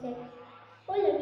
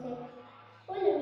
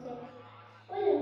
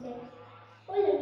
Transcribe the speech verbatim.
Olha